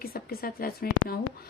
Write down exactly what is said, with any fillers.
कि सबके साथ रेजोनेट ना हो,